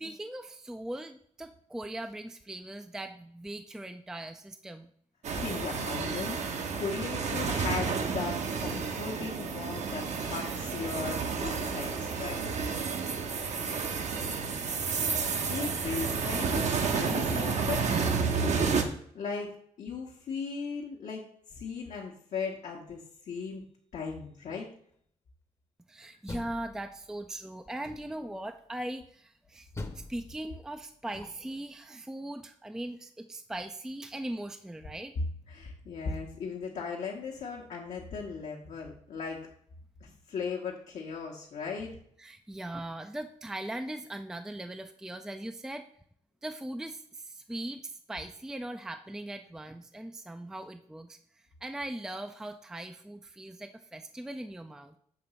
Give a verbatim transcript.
Speaking of soul, the Korea brings flavors that wake your entire system. Korean food has that comforting warmth that sparks your inside like you feel like seen and fed at the same time, right? Yeah, that's so true. And you know what? I Speaking of spicy food, I mean, it's spicy and emotional, right? Yes, even the Thailand is on another level, like flavored chaos, right? Yeah, the Thailand is another level of chaos. As you said, the food is sweet, spicy, and all happening at once, and somehow it works. And I love how Thai food feels like a festival in your mouth.